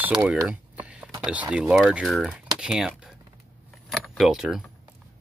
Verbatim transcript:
Sawyer is the larger camp filter.